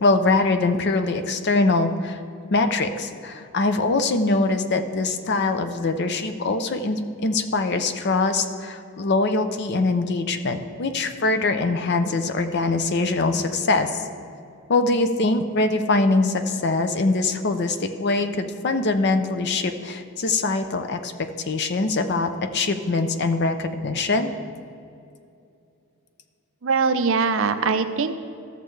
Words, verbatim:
Well, rather than purely external metrics. I've also noticed that the style of leadership also in- inspires trust, loyalty, and engagement, which further enhances organizational success. Well, do you think redefining success in this holistic way could fundamentally shift societal expectations about achievements and recognition? Well, yeah, I think